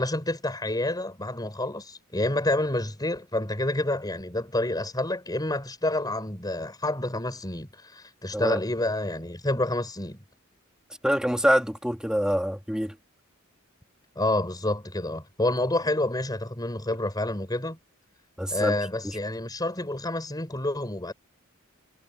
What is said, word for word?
علشان تفتح عيادة بعد ما تخلص، يا إما تعمل ماجستير، فأنت كده كده يعني ده الطريق الأسهل لك، يا إما تشتغل عند حد خمس سنين. تشتغل تمام. إيه بقى؟ يعني خبرة خمس سنين. تشتغل كمساعد دكتور كده كبير. اه بالظبط كده. اه هو الموضوع حلو ماشي، هتاخد منه خبرة فعلا وكده. بس آه مش بس مش يعني مش شرط يبقوا الخمس سنين كلهم وبعد